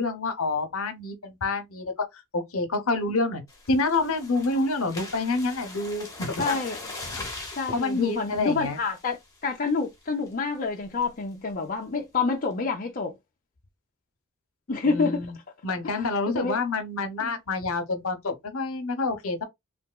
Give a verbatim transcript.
เรื่องว่าอ๋อบ้านนี้เป็นบ้านนี้แล้วก็โอเคก็ค่อยรู้เรื่องหน่อยจริงนะเราแรกดูไม่รู้เรื่องหรอกดูไปงั้นงั้นแหละดูใช่ใช่เพราะมันดูฮิตผ่านอะไรอดูย่างเงี้ยผ่านๆแต่แต่สนุกสนุกมากเลยจังชอบจังจังแบบว่าไม่ตอนมันจบไม่อยากให้จบ อืมเหมือนกันแต่เรารู้สึกมันจะไม่ว่ามันมันลากมายาวจนตอนจบไม่ค่อยไม่ค่อยโอเคสัก